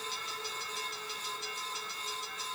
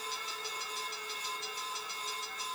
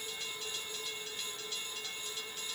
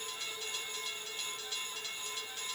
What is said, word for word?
(no speech)